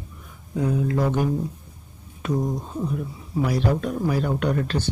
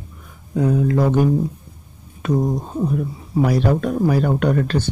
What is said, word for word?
uh, log in to my router. My router address